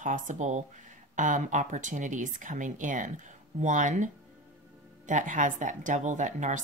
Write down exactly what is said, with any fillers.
possible um, opportunities coming in. One that has that devil, that narcissist